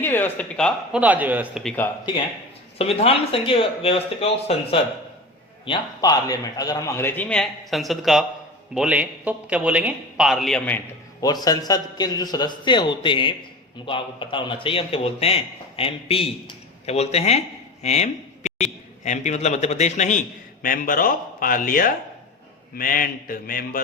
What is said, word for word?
संघीय व्यवस्थापिका और राज्य व्यवस्थापिका, ठीक है। संविधान में संघीय व्यवस्थापिका को संसद या पार्लियामेंट, अगर हम अंग्रेजी में संसद का बोले तो क्या बोलेंगे, पार्लियामेंट। और संसद के जो सदस्य होते हैं उनको आपको पता होना चाहिए, हम क्या बोलते हैं, एमपी। क्या बोलते हैं, एमपी। एमपी मतलब मध्य प्रदेश नहीं, मेंबर ऑफ पार्लियामेंट, मेंबर